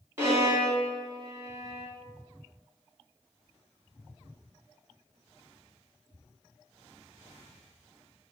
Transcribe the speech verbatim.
(no speech)